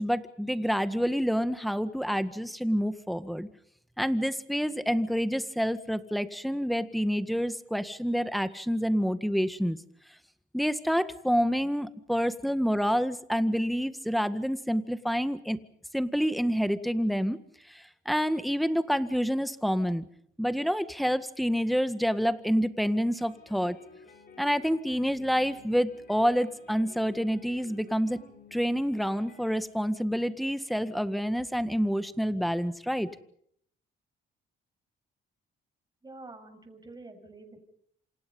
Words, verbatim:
but they gradually learn how to adjust and move forward. And this phase encourages self reflection, where teenagers question their actions and motivations. They start forming personal morals and beliefs rather than simplifying in, simply inheriting them. And even though confusion is common, but you know, it helps teenagers develop independence of thoughts. And I think teenage life, with all its uncertainties, becomes a training ground for responsibility, self awareness, and emotional balance, right? Yeah, I totally agree with